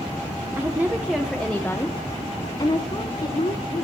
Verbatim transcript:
I have never cared for anybody, and I can't get you